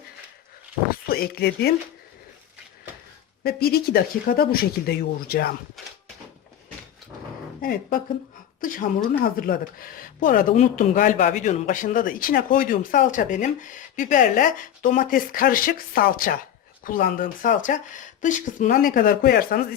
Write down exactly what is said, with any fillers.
su ekledim. Ve bir iki dakikada bu şekilde yoğuracağım. Evet bakın dış hamurunu hazırladık. Bu arada unuttum galiba videonun başında da içine koyduğum salça benim biberle domates karışık salça. Kullandığım salça. Dış kısmına ne kadar koyarsanız